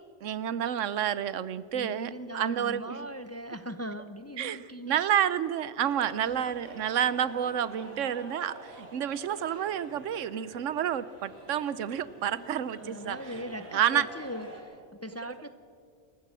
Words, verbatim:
"நீ எங்க இருந்தாலும் நல்லா இரு" அப்படின்ட்டு அந்த நெடுங்காலம் ஒரு வாழ்க அப்படின்னு இருந்திருக்கீங்க. நல்லா இருந்து ஆமா. நல்லா இரு. நல்லா இருந்தா போதும் அப்படின்ட்டு இருந்தேன். இந்த விஷயம்லாம் சொல்லும்போது எனக்கு அப்படியே நீங்க சொன்ன மாரி ஒரு பட்டாம்பூச்சி அப்படியே பறக்க ஆரம்பிச்சுருச்சு தான். அதாவது ரெக்க ஆனா கடிச்சு பெசாட்டு